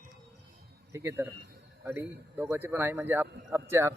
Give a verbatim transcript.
ठीक आहे, तर गाडी दोघांची पण आहे, म्हणजे आप आपच्या